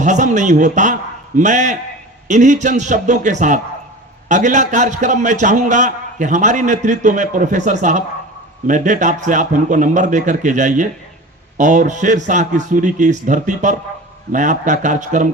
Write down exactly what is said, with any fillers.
हजम नहीं होता। मैं इन्हीं चंद शब्दों के साथ अगला कार्यक्रम मैं चाहूंगा कि हमारी नेतृत्व में प्रोफेसर साहब, मैं डेट आपसे, आप हमको नंबर देकर के जाइए और शेर शाह की सूरी की इस धरती पर मैं आपका कार्यक्रम